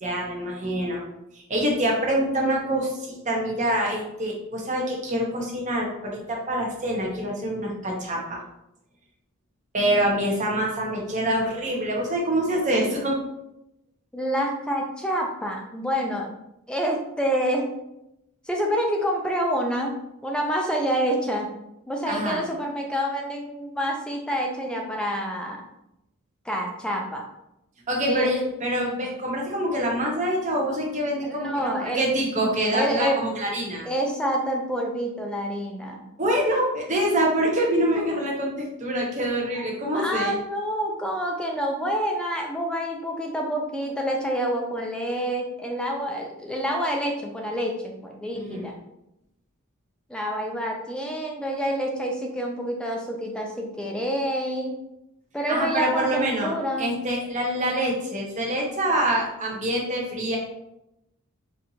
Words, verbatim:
Ya, me imagino. Ey, yo te iba a preguntar una cosita, mira, este, vos sabés que quiero cocinar ahorita para la cena, quiero hacer unas cachapas, pero a mí esa masa me queda horrible. ¿Vos sabés cómo se hace eso? Las cachapas, bueno, este, se supone que compré una, una masa ya hecha. Vos sabés que en el Ajá, supermercado venden masita hecha ya para cachapa. ok, pero, Y pero ¿ves? ¿Compraste como que la masa hecha o vos sabés que venden como que los no, el, paqueticos que el, dan como que el- la harina? exacto, el polvito, la harina. Bueno, de esa, porque a mí no me agarra la contextura, queda horrible. ¿Cómo Ah, hacéis? no, como que no, buena, vos vais poquito a poquito, le echáis agua con leche, el agua, el, el agua de leche, pues la leche, pues Ujú. líquida. La vais batiendo, ya y le echáis si queda un poquito de azuquita si queréis, pero ahí Ajá, veis pero por con lo menos, textura. este, la, la leche, ¿se le echa ambiente, fría?